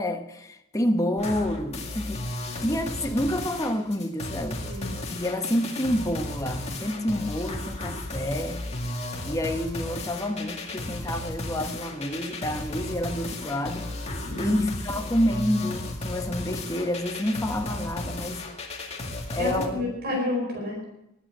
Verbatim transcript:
É, tem bolo. Tinha, nunca faltava comida, sabe? E ela sempre tinha um bolo lá. Sempre tinha um bolo com café. E aí eu gostava muito, porque sentava eu do lado de uma mesa, da mesa e ela do outro lado. E a gente ficava comendo, conversando besteira. Às vezes não falava nada, mas era um... Tá junto, né?